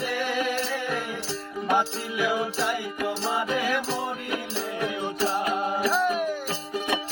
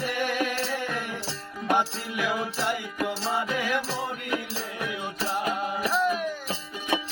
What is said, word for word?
আছে, বাঁচিলেও চাই তোমারে, মরিলেও চাই।